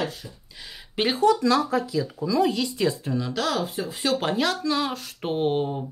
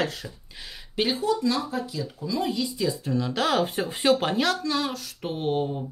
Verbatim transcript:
Дальше. Переход на кокетку. Ну, естественно, да, все, все понятно, что